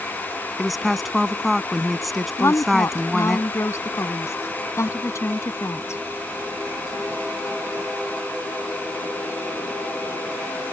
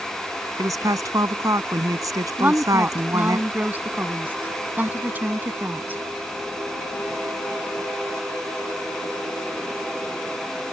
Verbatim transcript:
It was past twelve o'clock when he had stood full side from one end. Rose the colours, that of return to flight.